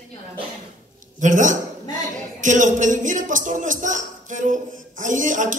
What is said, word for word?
¿Verdad? Que los predicadores, mira, el pastor no está, pero ahí, aquí